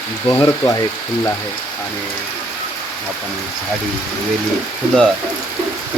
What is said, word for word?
बहरतो आहे, फुलला आहे आणि आपण झाडी, वेली, फुलं